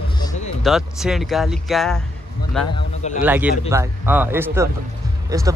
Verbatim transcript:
दक्षिण कालिकामा लागि यस्तो यस्तो